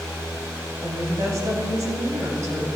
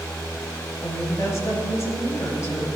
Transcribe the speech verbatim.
And maybe that's stuff missing here too.